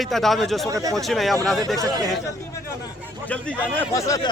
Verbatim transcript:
तादाद में जो इस वक्त पहुंचे हैं यहाँ मनाज़िर देख सकते हैं। जल्दी जाना है।